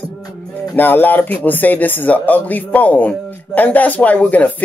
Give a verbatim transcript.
Now, a lot of people say this is an ugly phone, and that's why we're going to